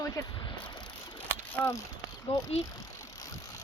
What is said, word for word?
we can um go eat.